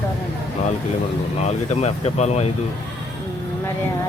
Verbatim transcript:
నాలుగు కిలోమీటర్లు నాలుగు అయితే ఎఫ్కే పాలెం ఐదు మరి